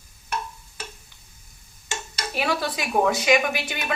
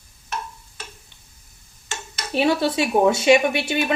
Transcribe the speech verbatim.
ਇਹਨੂੰ ਤੁਸੀਂ ਗੋਲ ਸ਼ੇਪ ਵਿੱਚ ਵੀ